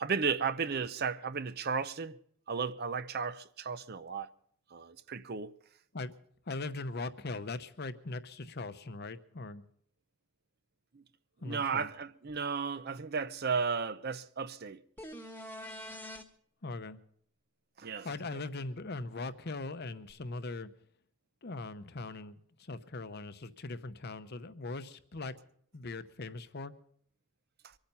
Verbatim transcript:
I've been to I've been to Sac- I've been to Charleston. I love I like Charles, Charleston a lot. Uh, it's pretty cool. I I lived in Rock Hill. That's right next to Charleston, right? Or I'm No, not I, sure. I no, I think that's uh that's upstate. Okay. Yeah. I, I lived in, in Rock Hill and some other um, town in South Carolina. So two different towns. So that, what was Blackbeard famous for?